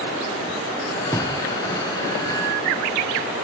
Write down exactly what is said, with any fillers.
(no speech)